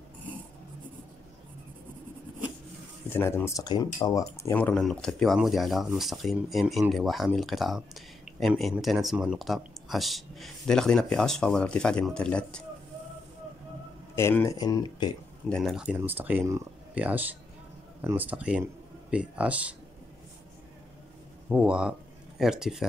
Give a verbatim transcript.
إذن هذا المستقيم فهو يمر من النقطة P وعمودي على المستقيم M N اللي هو حامل القطعة M N، مثلا نسموها النقطة H. إذا إلا خدينا P H فهو الارتفاع ديال المثلث M N P. إذا إلا خدينا المستقيم P H، المستقيم P H هو ارتفاع